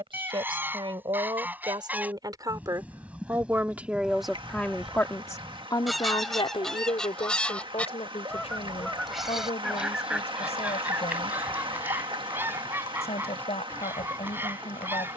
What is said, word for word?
ships carrying oil, gasoline, and copper, all war materials of prime importance, on the ground that they either were destined ultimately for Germany or would, when these goods were sailed to Germany, sent of that part of any income above